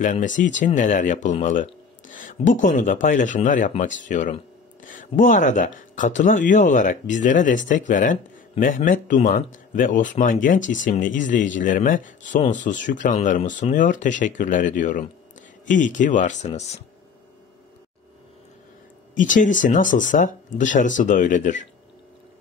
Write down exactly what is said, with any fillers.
gerçekleşmesi için neler yapılmalı? Bu konuda paylaşımlar yapmak istiyorum. Bu arada katıla üye olarak bizlere destek veren Mehmet Duman ve Osman Genç isimli izleyicilerime sonsuz şükranlarımı sunuyor, teşekkürler ediyorum. İyi ki varsınız. İçerisi nasılsa dışarısı da öyledir.